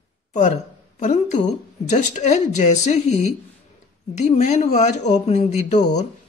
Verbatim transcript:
पर परंतु just as जैसे ही the man was opening the door